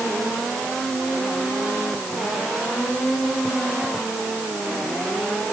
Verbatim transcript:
(no speech)